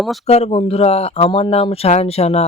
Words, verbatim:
নমস্কার বন্ধুরা, আমার নাম সায়ন সানা।